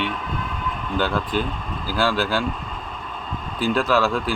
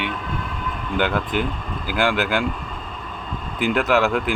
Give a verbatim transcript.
দেখাচ্ছি। এখানে দেখেন তিনটে তার আছে।